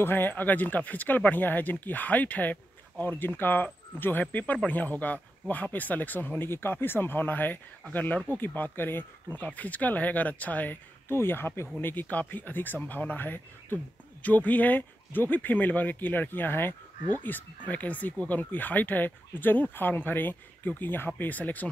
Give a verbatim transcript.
जो हैं अगर जिनका फिजिकल बढ़िया है, जिनकी हाइट है और जिनका जो है पेपर बढ़िया होगा, वहाँ पे सिलेक्शन होने की काफ़ी संभावना है। अगर लड़कों की बात करें तो उनका फिजिकल है अगर अच्छा है तो यहाँ पे होने की काफ़ी अधिक संभावना है। तो जो भी है, जो भी फीमेल वर्ग की लड़कियां हैं वो इस वैकेंसी को, अगर उनकी हाइट है तो ज़रूर फॉर्म भरें, क्योंकि यहाँ पे सिलेक्शन